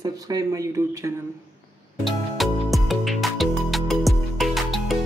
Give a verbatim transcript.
Subscribe my YouTube channel.